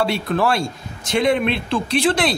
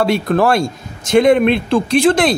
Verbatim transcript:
স্বাভাবিক নয়। ছেলের মৃত্যু কিছুতেই